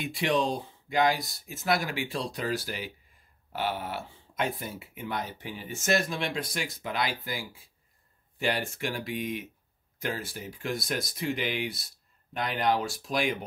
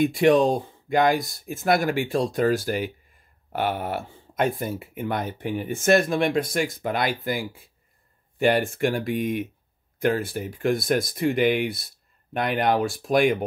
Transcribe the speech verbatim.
Till, guys, it's not going to be till Thursday, uh, I think, in my opinion. It says November sixth, but I think that it's going to be Thursday because it says two days, nine hours playable.